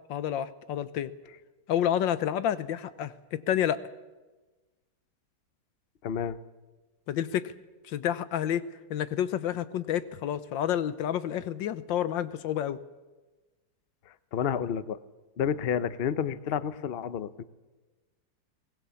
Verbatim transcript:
عضله واحده عضلتين. اول عضله هتلعبها هتديها حقها، التانيه لا. تمام. فدي الفكره، مش هتديها حقها ليه؟ انك هتوصل في الاخر هتكون تعبت خلاص، فالعضله اللي بتلعبها في الاخر دي هتتطور معاك بصعوبه قوي. طب انا هقول لك بقى، ده بيتهيألك لان انت مش بتلعب نفس العضله.